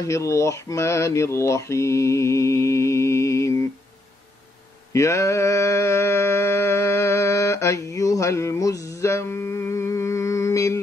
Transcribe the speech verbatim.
الرحمن الرحيم يا أيها المزمل